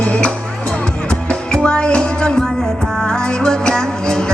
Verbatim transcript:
ไว้จนวันตายว่าครั้ง